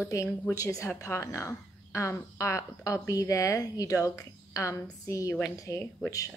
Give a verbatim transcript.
which is her partner. Um, I'll, I'll be there, you dog, um, C U N T, which